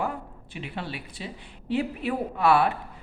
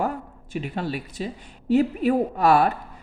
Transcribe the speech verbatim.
চিঠিখান লিখছে, if you R